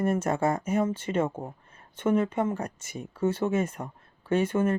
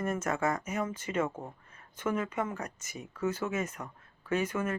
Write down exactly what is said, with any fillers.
하는 자가 헤엄치려고 손을 펴같이 그 속에서 그의 손을